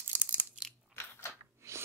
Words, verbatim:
(no speech)